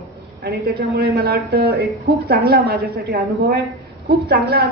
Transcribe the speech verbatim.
आणि त्याच्यामुळे मला वाटतं एक खूप चांगला माझ्यासाठी अनुभव आहे, खूप चांगला